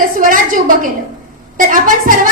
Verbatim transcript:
स्वराज्य उभं केलं तर आपण सर्व